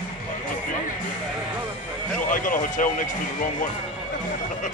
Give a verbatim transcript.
So I got a hotel next to the wrong one.